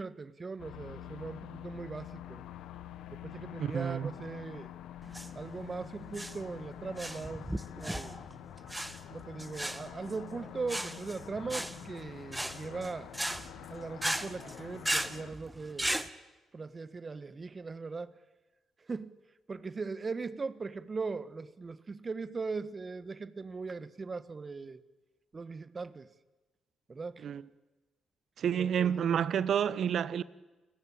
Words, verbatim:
la atención, o sea, suena un poquito muy básico. Yo pensé que tenía, uh-huh. no sé, algo más oculto en la trama, más, eh, ¿cómo te digo? A, algo oculto después de la trama que lleva a la razón por la que tienen que no sé, por así decir, alienígenas, ¿verdad? Porque sí, he visto, por ejemplo, los, los clips que he visto es, es de gente muy agresiva sobre los visitantes, ¿verdad? Sí, eh, más que todo, y la... Y la...